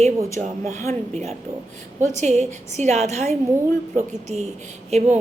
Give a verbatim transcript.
দেব চ মহান বিরাট। বলছে শ্রী রাধাই মূল প্রকৃতি এবং